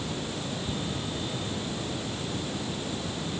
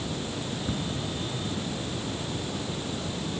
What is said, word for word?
(no speech)